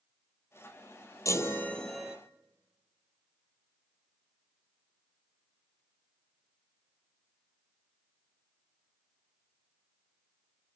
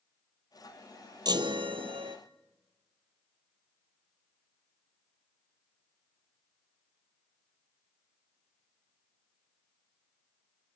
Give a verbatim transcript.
(no speech)